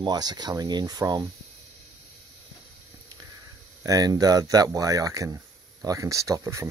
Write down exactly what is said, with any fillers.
mice are coming in from, and uh, that way I can I can stop it from